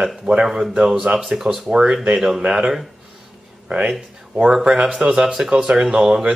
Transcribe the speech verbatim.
That whatever those obstacles were, they don't matter, right? Or perhaps those obstacles are no longer